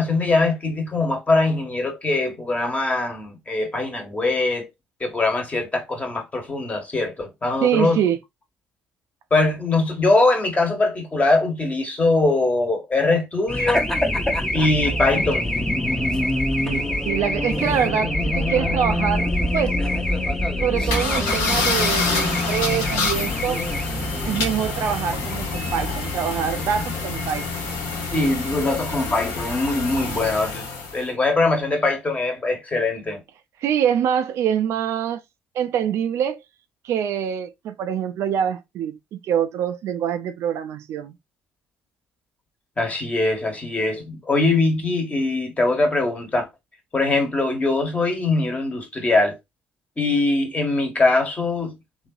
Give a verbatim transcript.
de JavaScript es como más para ingenieros que programan eh, páginas web, que programan ciertas cosas más profundas, ¿cierto? Para nosotros, sí, sí. Pues, nos, yo en mi caso particular utilizo RStudio y Python. La, es que la verdad, si quieres trabajar, pues, sobre todo en el tema de empresas y esto, es mejor trabajar como con Python, trabajar datos con Python. Sí, los datos con Python es muy, muy bueno. El lenguaje de programación de Python es excelente. Sí, es más, y es más entendible que, que, por ejemplo, JavaScript y que otros lenguajes de programación. Así es, así es. Oye, Vicky, y te hago otra pregunta. Por ejemplo, yo soy ingeniero industrial y en mi caso